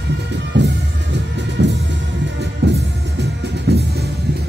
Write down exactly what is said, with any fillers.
(no speech)